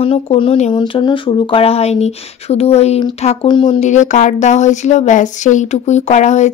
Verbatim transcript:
এখনো কোনো নেমন্ত্রণ শুরু করা হয়নি, শুধু ওই ঠাকুর মন্দিরে কার্ড দেওয়া হয়েছিল, ব্যাস সেইটুকুই করা হয়েছে।